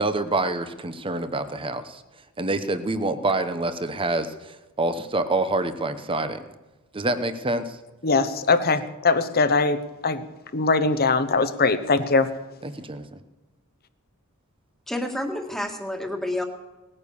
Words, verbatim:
other buyers concerned about the house. And they said, we won't buy it unless it has all, all HardiePlank siding. Does that make sense? Yes. Okay. That was good. I, I'm writing down. That was great. Thank you. Thank you, Jennifer. Jennifer, I'm going to pass and let everybody else